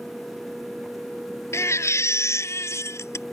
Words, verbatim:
(no speech)